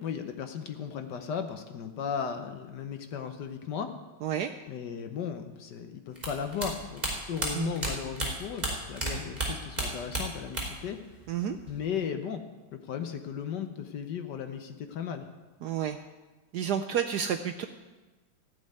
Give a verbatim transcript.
Oui, il y a des personnes qui comprennent pas ça parce qu'ils n'ont pas la même expérience de vie que moi. Ouais. Mais bon, c'est, ils peuvent pas l'avoir. Heureusement ou malheureusement pour eux, parce qu'il y a bien des choses qui sont intéressantes à la mixité. Mm-hmm. Mais bon, le problème c'est que le monde te fait vivre la mixité très mal. Ouais. Disons que toi, tu serais plutôt